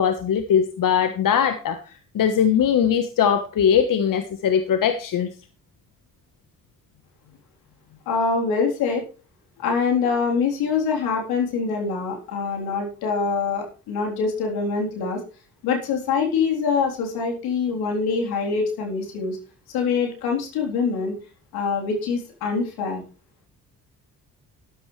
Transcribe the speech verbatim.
possibilities, but that uh, doesn't mean we stop creating necessary protections. Uh, well said. And uh, misuse happens in the law, uh, not uh, not just the women's laws, but society's uh, society only highlights the misuse. So when it comes to women, uh, which is unfair.